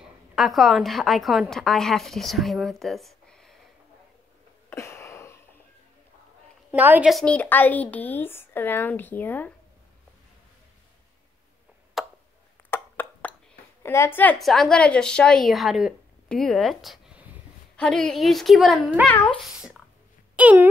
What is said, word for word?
I can't, I can't, I have to swim with this. Now we just need L E Ds around here. And that's it. So I'm going to just show you how to do it. How to use keyboard and mouse in